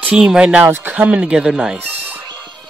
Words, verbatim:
team right now is coming together nice.